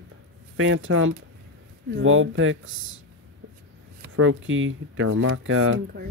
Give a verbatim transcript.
Phantom, no. Vulpix, Froakie, Darumaka,